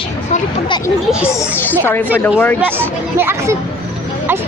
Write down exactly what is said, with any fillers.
Sorry pagka English. Sorry for the words. May accent.